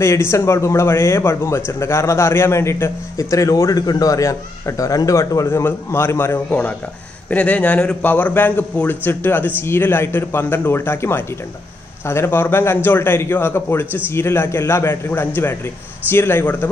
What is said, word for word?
Edison bulb നമ്മളെ പഴയ ബൾബും വെച്ചിട്ടുണ്ട്. കാരണം അത് അറിയാൻ വേണ്ടിയിട്ട് ഇത്രയും ലോഡ് എടുക്കുന്നുണ്ടോ അറിയാൻ കേട്ടോ. രണ്ട് വാട്ട് ബൾബ് നമ്മൾ മാറി മാറി നമുക്ക് ഓണാക്കാം. പിന്നെ ഇതേ ഞാനൊരു പവർ ബാങ്ക് പൊളിച്ചിട്ട് അത് സീരിയലായിട്ട് ഒരു പന്ത്രണ്ട് വോൾട്ടാക്കി മാറ്റിയിട്ടുണ്ട്. സാധാരണ പവർ ബാങ്ക് അഞ്ച് വോൾട്ടായിരിക്കും. അതൊക്കെ പൊളിച്ച് സീരിയലാക്കി എല്ലാ ബാറ്ററിയും കൂടെ അഞ്ച് ബാറ്ററി സീരിയലായി കൊടുത്തപ്പോൾ